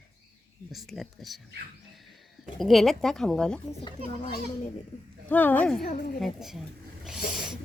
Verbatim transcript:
बसल्यात कशा गेल्यात त्या खामगावला. हां अच्छा.